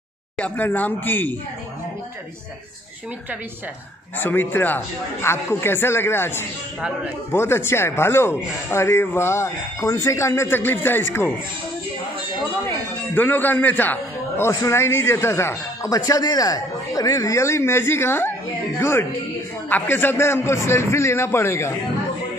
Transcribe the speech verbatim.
আপনার नाम की? सुमित्रा विश्वास। सुमित्रा विश्वास। सुमित्रा, आपको कैसा लग रहा है आज? भालो लग। बहुत अच्छा है। भालो? अरे वाह। कौन से कान में तकलीफ था इसको? दोनों में। दोनों कान में था और सुनाई नहीं देता था, अब अच्छा दे रहा है। अरे रियली मैजिक। हाँ, गुड। आपके साथ में हमको सेल्फी लेना पड़ेगा।